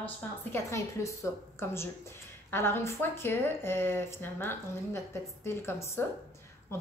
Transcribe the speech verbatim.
je pense. C'est quatre ans et plus, ça, comme jeu. Alors, une fois que, euh, finalement, on a mis notre petite pile comme ça,